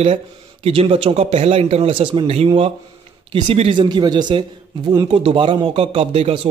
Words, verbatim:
कि जिन बच्चों का पहला इंटरनल असेसमेंट नहीं हुआ किसी भी रीज़न की वजह से, वो उनको दोबारा मौका कब देगा। सो